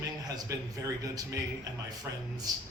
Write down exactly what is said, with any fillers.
Has been very good to me and my friends.